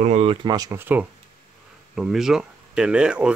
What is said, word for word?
Μπορούμε να το δοκιμάσουμε αυτό. Νομίζω. Και ναι, ο